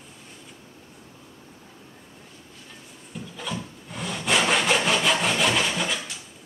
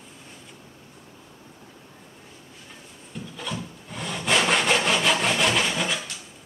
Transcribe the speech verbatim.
(no speech)